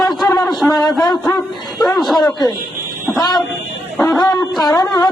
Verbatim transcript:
মানুষ মারা যায় ঠিক এই সড়কে, যার প্রধান কারণ